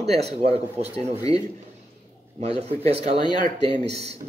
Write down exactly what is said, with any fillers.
Dessa agora que eu postei no vídeo, mas eu fui pescar lá em Artemis.